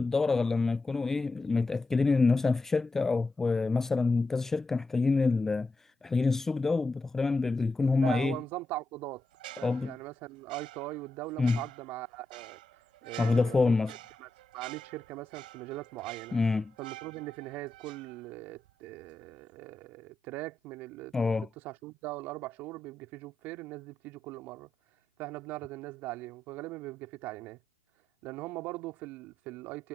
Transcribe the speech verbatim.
الدورة غير لما يكونوا إيه متأكدين إن مثلا في شركة أو مثلا كذا شركة محتاجين ال... محتاجين السوق ده، وتقريبا بي- بيكون هما لا، هو إيه. نظام تعاقدات، أو فاهم؟ ب... يعني مثلا اي تو اي والدوله مم. متعاقده مع مع آه، فودافون 100 مثلا. شركه مثلا، مع 100 شركه مثلا في مجالات معينه. مم. فالمفروض ان في نهايه كل آه، تراك من ال- اه. التسع شهور ده والاربع شهور بيبقى فيه جوب فير، الناس دي بتيجي كل مره. فاحنا بنعرض الناس ده عليهم، فغالبا بيبقى فيه تعيينات. لان هم برضو في ال في الاي تي